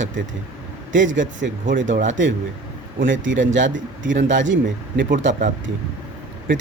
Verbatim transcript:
सकते थे। तेज गति से घोड़े दौड़ाते हुए उन्हें तीरंदाजी तीरंदाजी में निपुणता प्राप्त थी।